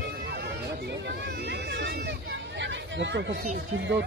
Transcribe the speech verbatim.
Let's go to